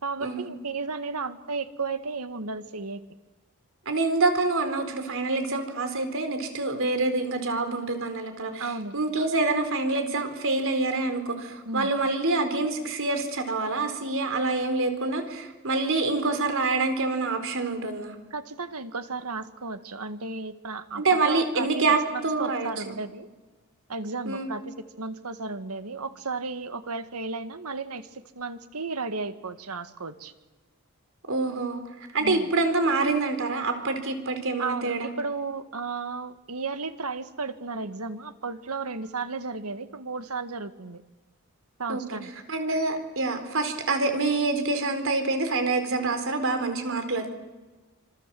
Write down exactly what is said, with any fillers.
కాబట్టి హ్మ్. ఫీజనేది అంత ఎక్కువైతే ఏముండదు సీఏకి. అండ్ ఇందాక నువ్వు అన్నావు చూడు ఫైనల్ ఎగ్జామ్ పాస్ అయితే నెక్స్ట్ వేరేది ఇంకా జాబ్ ఉంటుందన్న లెక్కలో. అవును. ఇన్‌కేస్ ఏదైనా ఫైనల్ ఎగ్జామ్ ఫెయిల్ అయ్యారే అనుకో, హ్మ్. వాళ్ళు మళ్ళీ అగైన్ ఆరు ఇయర్స్ చదవాలా? సీఏ అలా ఏం లేకుండా మళ్ళీ ఇంకోసారి రాయడానికి ఏమన్నా ఆప్షన్ ఉంటుందా? ఖచ్చితంగా ఇంకోసారి రాసుకోవచ్చు. అంటే ప్ర అంటే అప్పట్లో మళ్ళీ ఎన్ని ప్రతి ఆరు గ్యాప్‌తో మంత్స్‌కొకసారి రాయొచ్చు? ఉండేది ఎగ్జామ్. హ్మ్. ప్రతి ఆరు మంత్స్‌కోసారి ఉండేది. ఒకసారి ఒకవేళ ఫెయిల్ అయినా మళ్ళీ నెక్స్ట్ ఆరు మంత్స్‌కి రెడీ అయిపోవచ్చు. రాసుకోవచ్చు. ఓహో! అంటే హ్మ్. ఇప్పుడంతా మారిందంటారా? అప్పటికి ఇప్పటికి ఏమన్నా అవును. తేడా? ఇప్పుడు ఆహ్, ఇయర్‌లీ థ్రైస్ పెడుతున్నారు ఎగ్జామ్. అప్పట్లో రెండు సార్లే జరిగేది. ఇప్పుడు మూడు సార్లు జరుగుతుంది ఓకే. సంవత్సరానికి. And yeah! ఫస్ట్ అదే మీ ఎడ్యుకేషన్ అంతా అయిపోయింది. ఫైనల్ ఎగ్జామ్ రాసారు. బా మంచి మార్కులు